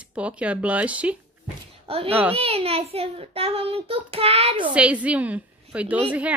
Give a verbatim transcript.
Esse pó aqui, ó, é blush. Ô, menina, esse tava muito caro. seis e um. Foi doze reais.